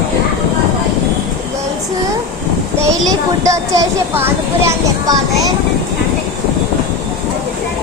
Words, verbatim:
Girls daily food వచ్చేసి పానీపూరి అని చెప్పాలి.